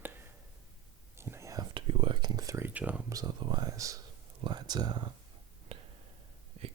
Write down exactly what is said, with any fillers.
you know, you have to be working three jobs, otherwise lights out. It